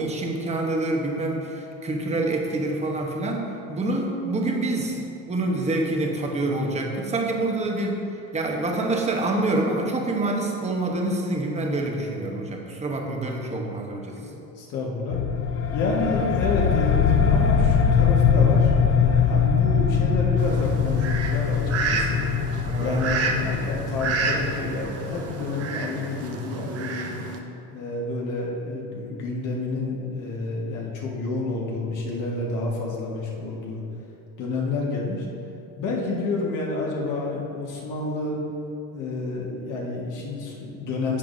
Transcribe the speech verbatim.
iş imkanıdır, bilmem kültürel etkidir falan filan. Bunu bugün biz bunun zevkini tadıyor olacaktık. Sanki burada da bir, yani vatandaşlar anlıyorum ama çok hümanist olmadığını sizin gibi ben de öyle düşünüyorum hocam. Kusura bakma, görmüş oldum az önce sizi. Estağfurullah. Yani evet, ama şu tarafı da var. Yani bu şeyler biraz akıllı. Yani tarihte böyle gündeminin yani çok yoğun olduğu, bir şeylerle daha fazla meşgul olduğu dönemler gelmiş. Belki diyorum yani acaba Osmanlı yani şimdi dönem